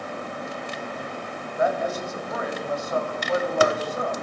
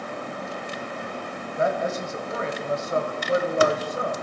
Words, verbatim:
That essence of chlorine must suck quite a large sum.